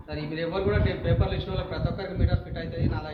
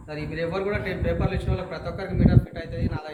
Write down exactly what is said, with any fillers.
సరే మీరు ఎవరు కూడా పేపర్లు ఇచ్చిన వాళ్ళకి ప్రతి ఒక్కరికి మీటర్ ఫిట్ అవుతుంది. నా